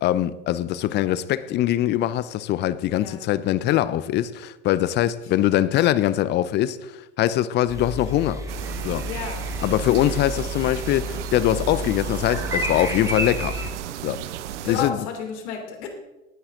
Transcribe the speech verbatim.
Ähm, also, dass du keinen Respekt ihm gegenüber hast, dass du halt die ganze Ja. Zeit deinen Teller auf isst, weil das heißt, wenn du deinen Teller die ganze Zeit auf isst, heißt das quasi, du hast noch Hunger. So. Ja. Aber für uns heißt das zum Beispiel, ja, du hast aufgegessen, das heißt, es war auf jeden Fall lecker. So. Das Oh, das hat dir geschmeckt.